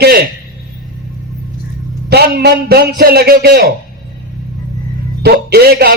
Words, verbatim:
के तन मन धन से लगे हो तो एक